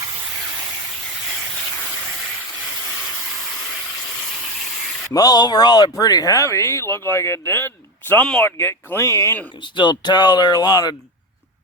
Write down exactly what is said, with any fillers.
Well, overall, it's pretty heavy. Looked like it did somewhat get clean. You can still tell there are a lot of